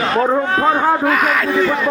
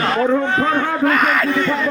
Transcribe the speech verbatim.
মরহুম ফরহাদ হোসেন